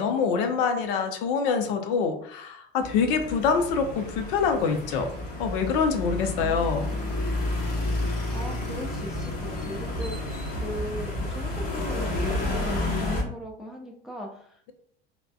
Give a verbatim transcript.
너무 오랜만이라 좋으면서도 아 되게 부담스럽고 불편한 거 있죠. 어, 왜 그런지 모르겠어요. 아 그럴 수 있을 것 같아요. 또 그 생각보다 이해가 되는 거라고 하니까